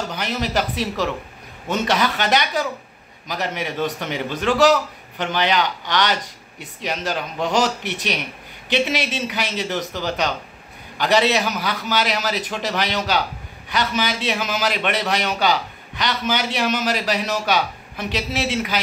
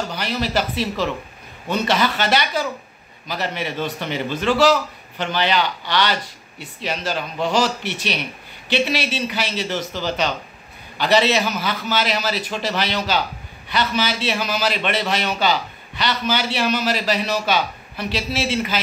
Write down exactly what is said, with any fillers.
भाइयों में तकसीम करो, उनका हक़ अदा करो। मगर मेरे दोस्तों, मेरे बुज़ुर्गों, फरमाया आज इसके अंदर हम बहुत पीछे हैं। कितने दिन खाएंगे दोस्तों बताओ? अगर ये हम हक़ मारे हमारे छोटे भाइयों का, हक़ मार दिए हम हमारे बड़े भाइयों का, हक़ मार दिया हम हमारे बहनों का, हम कितने दिन खाएंगे?